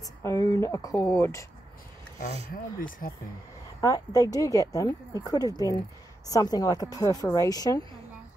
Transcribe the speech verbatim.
its own accord. Uh, how did this happen? Uh, they do get them. It could have been something like a perforation.